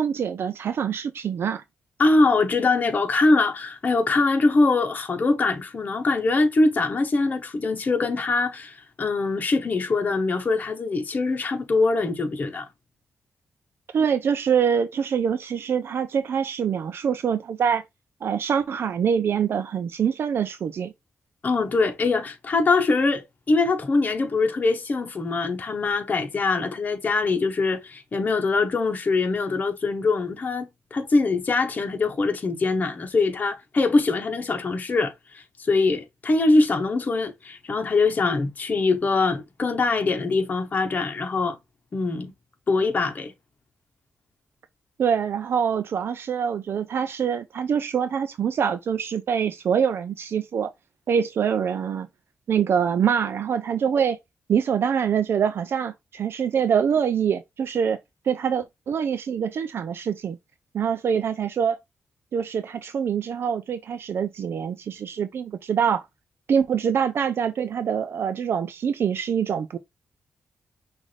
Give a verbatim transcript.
凤姐的采访视频啊。啊，我知道那个，我看了，哎呦，看完之后好多感触呢。我感觉就是咱们现在的处境，其实跟他，嗯，视频里说的描述的他自己其实是差不多的，你觉不觉得？对，就是就是，尤其是他最开始描述说他在呃上海那边的很心酸的处境。嗯，对，哎呀，他当时因为他童年就不是特别幸福嘛，他妈改嫁了，他在家里就是也没有得到重视，也没有得到尊重，他他自己的家庭他就活得挺艰难的，所以他他也不喜欢他那个小城市，所以他应该是小农村，然后他就想去一个更大一点的地方发展，然后嗯搏一把呗。对，然后主要是我觉得他是，他就说他从小就是被所有人欺负，被所有人那个骂，然后他就会理所当然的觉得好像全世界的恶意就是对他的恶意是一个正常的事情，然后所以他才说，就是他出名之后最开始的几年其实是并不知道，并不知道大家对他的呃这种批评是一种不。